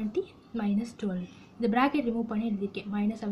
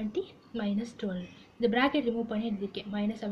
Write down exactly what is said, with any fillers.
Twenty minus twelve. இந்த bracket remove பண்ணி எழுதியிருக்கேன் மைனஸ்